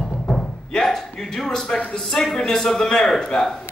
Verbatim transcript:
Yet, you do respect the sacredness of the marriage vow.